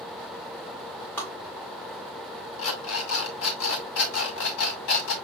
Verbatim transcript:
(no speech)